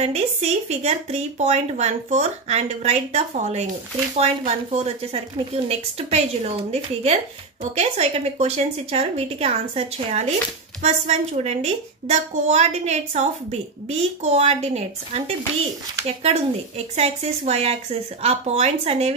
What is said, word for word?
అండి C figure three point one four and right the following. Three point one four వచ్చేసరికి మీకు next పేజీలో ఉంది ఫిగర్. ఓకే, సో ఇక్కడ మీకు క్వశ్చన్స్ ఇచ్చారు, వీటికి ఆన్సర్ చేయాలి. ఫస్ట్ వన్ చూడండి, the coordinates of B. B coordinates అంటే బి ఎక్కడుంది, ఎక్స్ యాక్సిస్ వై యాక్సిస్, ఆ పాయింట్స్ అనేవి